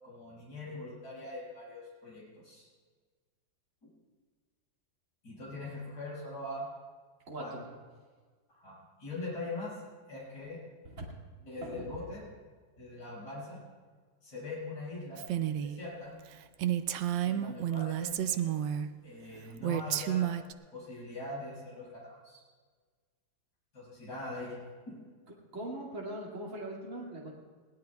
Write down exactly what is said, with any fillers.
como niñera y voluntaria en varios proyectos. Y tú tienes que escoger solo a cuatro. Ajá. Y un detalle más es que desde el bote, desde la balsa, se ve una isla desierta. In a time when less is more, eh, no where too much posibilidad de ser rescatados. Entonces irán a la isla. ¿Cómo? Perdón, ¿cómo fue la última? La